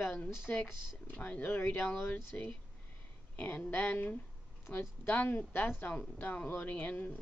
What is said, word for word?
two thousand six. Mine's already downloaded, see, and then it's done. That's down downloading, and